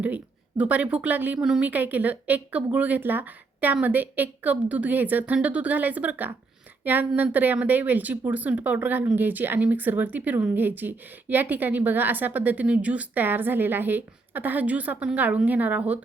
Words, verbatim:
दुपारी भूक लागली म्हणून मी काय केलं, एक कप गूळ घेतला, त्यामध्ये एक कप दूध घ्यायचं, थंड दूध घालायचं बरं का. यानंतर यामध्ये वेलची पूड, सुंठ पावडर घालून घ्यायची आणि मिक्सरवरती फिरवून घ्यायची. या ठिकाणी बघा अशा पद्धतीने ज्यूस तयार झालेला आहे. आता हा ज्यूस आपण गाळून घेणार आहोत.